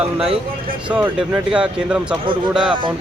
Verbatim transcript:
ఉన్నాయి. సో డెఫినెట్గా కేంద్రం సపోర్ట్ కూడా పవన్